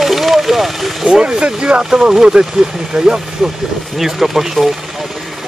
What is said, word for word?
семьдесят девятого года техника, я в шоке. Низко пошел.